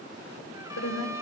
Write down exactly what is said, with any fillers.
What is that?